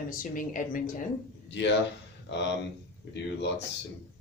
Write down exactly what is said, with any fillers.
I'm assuming Edmonton. Yeah, um, we do lots in